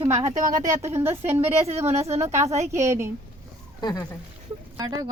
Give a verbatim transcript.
মাখাতে মাখাতে এত সুন্দর সেন্ট বেরিয়ে আছে যে মনে হচ্ছে কাঁচাই খেয়ে নি।